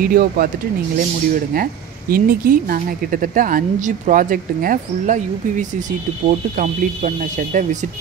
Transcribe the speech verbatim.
Video பார்த்துட்டு நீங்களே முடிவெடுங்க. இன்றைக்கி நாங்கள் கிட்டத்தட்ட அஞ்சு ப்ராஜெக்ட்டுங்க ஃபுல்லாக யூபிவிசி சீட்டு போட்டு கம்ப்ளீட் பண்ண ஷெட்டை விசிட்